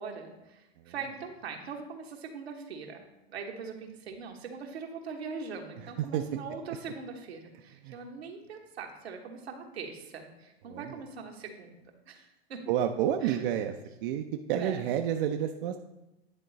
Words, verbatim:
Bora. Falei: "Ah, então tá, então eu vou começar segunda-feira". Aí depois eu pensei: "Não, segunda-feira eu vou estar viajando, então começa na outra segunda-feira". E ela: "Nem pensar, você vai começar na terça, não vai Olha. começar na segunda". Boa boa amiga essa, que que pega as É. rédeas ali da situação.